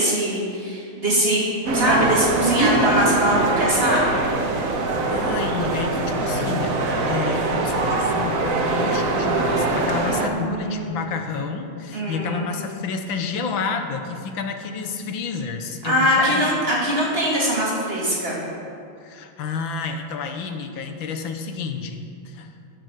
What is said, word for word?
desse, desse, sabe, desse cozinhado da massa na hora de pressar? Macarrão hum. e aquela massa fresca gelada que fica naqueles freezers. Ah, aqui não, aqui não tem essa massa fresca. Ah, então aí, Mica, é interessante o seguinte.